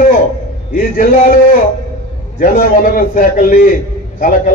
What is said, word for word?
ఈ జిల్లాలో జల వనరుల శాఖల్ని కలకల